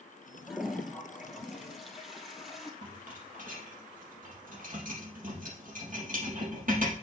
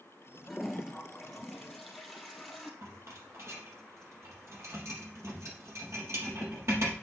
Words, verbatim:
(no speech)